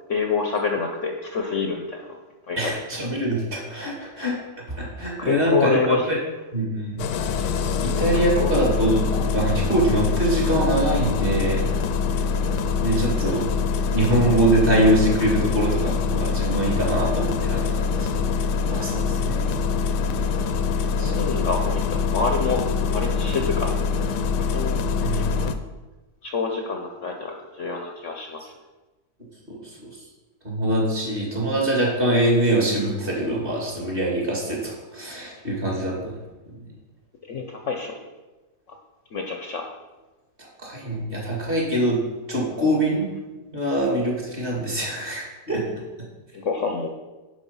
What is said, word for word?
英語を喋れなくてきつすぎるみたいな。喋れるんだ。え、なんかね、うん、イタリアとかだとあの飛行機乗ってる時間は長いんで、でちょっと日本語で対応してくれるところとかが一番いいかなと思ってなってます。そうですね。シンガポール周りも割と静かな、長時間のフライトが重要な気がします。そうそうそう。友達、友達は若干 エーエヌエー を渋ってたけど、まあちょっと無理やり行かせてという感じだった。え、高いっしょ。めちゃくちゃ。高い、いや高いけど、直行便は魅力的なんですよ。ご飯も